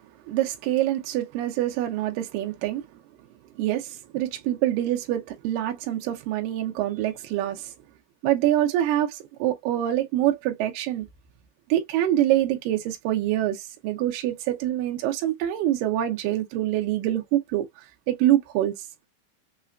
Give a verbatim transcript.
The scale and sweetnesses are not the same thing. Yes, rich people deals with large sums of money and complex laws, but they also have s- o- o- like more protection. They can delay the cases for years, negotiate settlements, or sometimes avoid jail through the legal hooplo, like loopholes.